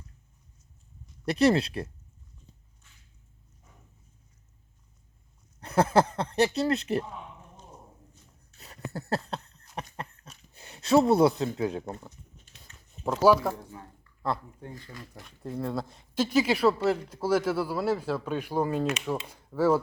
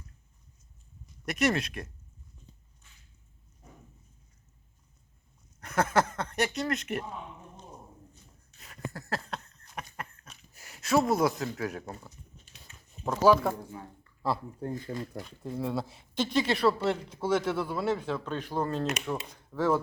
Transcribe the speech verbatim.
Які мішки? Які мішки? Що було з цим пижиком? Прокладка? Я знаю. А, ну, ти нічого не кажеш. Ти не знаєш. Ти тільки що, коли ти додзвонився, прийшло мені, що ви от